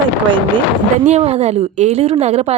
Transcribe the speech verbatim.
ఎక్కువైంది. ధన్యవాదాలు. ఏలూరు నగరపాలక